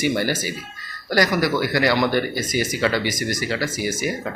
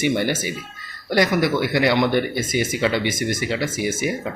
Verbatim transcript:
C minus AB. তাহলে এখন দেখো এখানে আমাদের এসি এসি কাটা, বিসি বিসি কাটা, সি এসি কাটা।